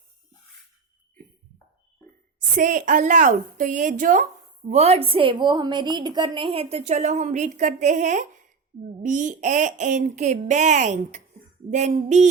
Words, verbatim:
से अलाउड, तो ये जो वर्ड्स है वो हमें रीड करने हैं, तो चलो हम रीड करते हैं बी ए एन के बैंक, देन बी